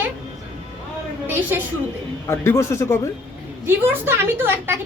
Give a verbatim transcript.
তেইশের শুরুতে। আর ডিভোর্স হয়েছে কবে? ডিভোর্স তো আমি তো একটা